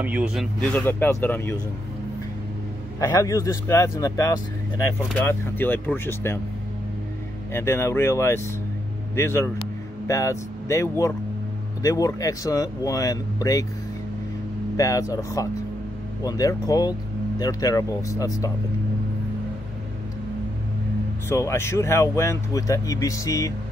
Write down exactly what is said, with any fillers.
I'm using. These are the pads that I'm using. I have used these pads in the past and I forgot until I purchased them, and then I realized these are pads. They work they work excellent when brake pads are hot. When they're cold, they're terrible at stopping. So I should have went with the E B C